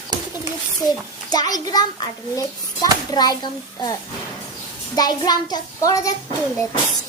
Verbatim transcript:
থেকে দিয়েছে diagram, R let's start diagram ডায়াগ্রামটা করা যাক। তো লেটস